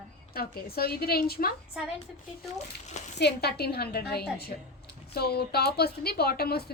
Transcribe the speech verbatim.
Okay so ఇది range మా seven fifty to same thirteen hundred range. So top వస్తుంది, bottom వస్తుంది.